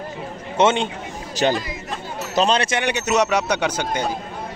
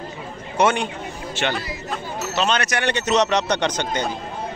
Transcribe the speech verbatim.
कौन ही चलो तो हमारे चैनल के थ्रू आप रब्ता कर सकते हैं जी।